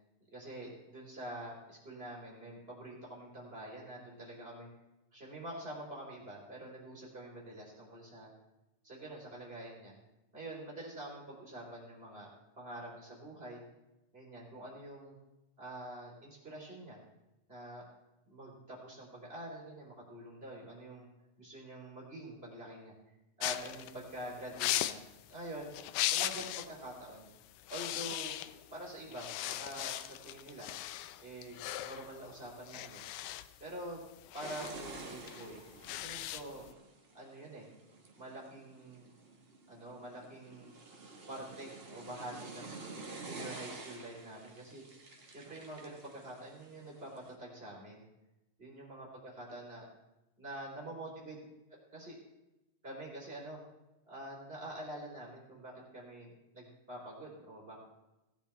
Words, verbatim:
Kasi dun sa school namin may paborito kaming tambayan na dun talaga kami actually may mga kasama pa kami iba, pero nag-uusap kami madalas tungkol sa sa gano'n, sa kalagayan niya. Ngayon madalas namin mapag-usapan yung mga pangarap niya sa buhay, ganyan. Kung ano yung, ah, inspirasyon niya na magtapos ng pag-aaral ganyan, makatulong daw, yung ano yung gusto niyang maging paglaki niya, at I mean pagka-graduate niya. Ngayon, sa mga gano'ng pagkakataon, although para sa iba, baka sa tingin nila, eh, normal na usapan lang yun. Pero para sa tingin ko, eh, sa tingin ko, ano yan eh, malaking, ano, malaking parte o bahagi ng senior high school life namin. Kasi siyempre yung mga gano'ng pagkakataon, yun yung nagpapatatag sa amin. Yun yung mga pagkakataon na na namo-motivate ka kasi kami kasi ano, ah, naaalala namin kung bakit kami nagpapagod o bak